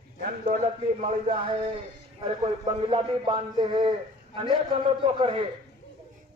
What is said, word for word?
ધન દોલત भी મળી જાય, અરે કોઈ બંગલા भी બાંધते है, अनेक अनोटो करे।